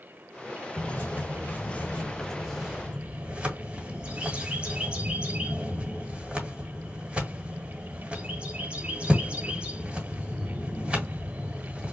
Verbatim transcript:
(no speech)